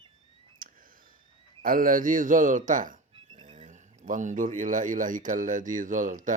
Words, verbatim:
Alladzi zalta. Wangdur ila ilahikal ladzi zalta.